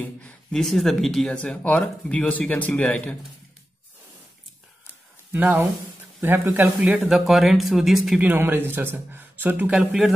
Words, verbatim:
This is the V T S or V O C, you can simply write it. Now we have to calculate the current through these fifteen ohm resistors. So to calculate